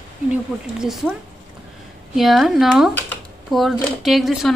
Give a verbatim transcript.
and you put it this one. Yeah, now pour the, take this one